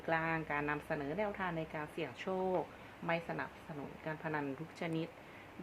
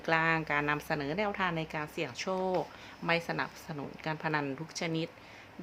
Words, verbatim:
กลางการนำเสนอแนวทางในการเสี่ยงโชคไม่สนับสนุนการพนันทุกชนิด